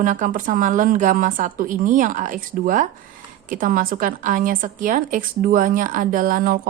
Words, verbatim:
Gunakan persamaan gamma satu ini yang A X dua. Kita masukkan A-nya sekian, X dua-nya adalah nol